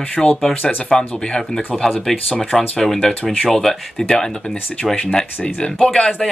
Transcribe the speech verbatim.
I'm sure both sets of fans will be hoping the club has a big summer transfer window to ensure that they don't end up in this situation next season. But guys, they